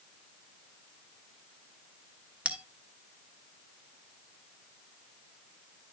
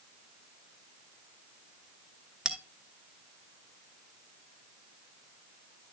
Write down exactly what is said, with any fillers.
(no speech)